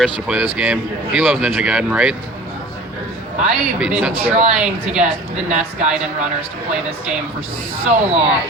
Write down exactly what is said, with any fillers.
to play this game. He loves Ninja Gaiden, right? I've been trying to get the N E S Gaiden runners to play this game for so long.